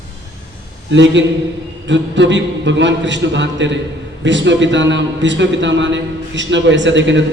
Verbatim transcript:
लेकिन जो तो भी भगवान कृष्ण भागते रहे, भीष्म पिता नाम भीष्म पितामह ने कृष्ण को ऐसा देखा